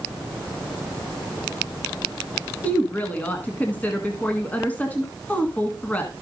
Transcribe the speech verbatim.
You really ought to consider before you utter such an awful threat.